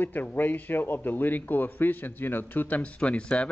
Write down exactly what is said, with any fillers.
with the ratio of the leading coefficients, you know, two times twenty-seven.